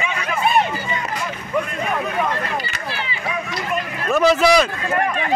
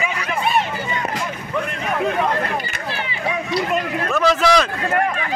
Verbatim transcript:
Ramazan!